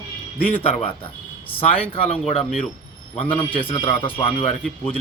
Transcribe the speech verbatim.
దీని తర్వాత సాయంకాలం కూడా మీరు వందనం చేసిన తర్వాత స్వామివారికి పూజ